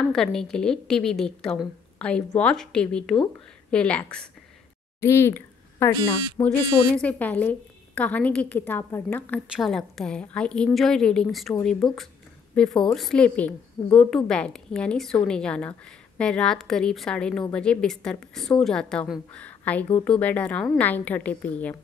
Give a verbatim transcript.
आराम करने के लिए टीवी देखता हूँ। I watch TV to relax. Read पढ़ना, मुझे सोने से पहले कहानी की किताब पढ़ना अच्छा लगता है। I enjoy reading story books before sleeping. Go to bed यानी सोने जाना, मैं रात करीब साढ़े नौ बजे बिस्तर पर सो जाता हूँ। आई go to bed around nine thirty P M.